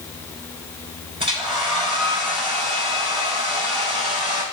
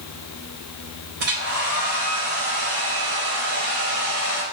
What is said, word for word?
(no speech)